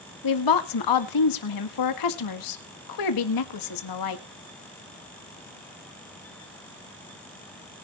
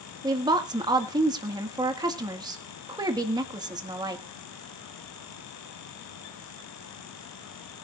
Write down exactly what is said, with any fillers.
We've bought some odd things from him for our customers. Queer bead necklaces and the like.